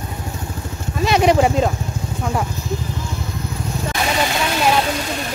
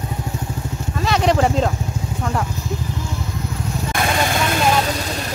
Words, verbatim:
ଆମେ ଆଗରେ ପୁରା ବୀର ଷଣ୍ଢ। ବର୍ତ୍ତମାନ ମେଳା ବୁଲିକି